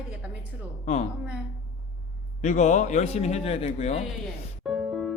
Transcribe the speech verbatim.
되겠다, 매출로. 어. 엄마. 이거 열심히 해줘야 되고요. 예, 예, 예.